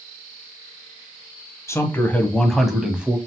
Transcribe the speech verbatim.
Sumter had one hundred